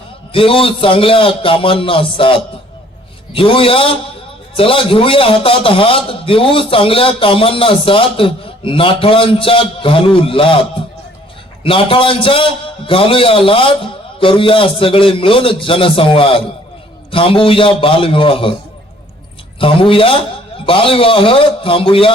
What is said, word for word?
देऊ चांगल्या कामांना साथ. घेऊया चला घेऊया हातात हात, देऊ चांगल्या कामांना साथ, नाठाळांच्या घालू लाथ. नाठाळांच्या घालूया लाथ, करूया सगळे मिळून जनसंवाद. थांबवूया बालविवाह, थांबवूया बालविवाह, थांबूया